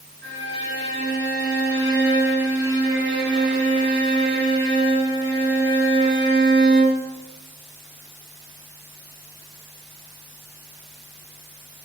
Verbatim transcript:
(no speech)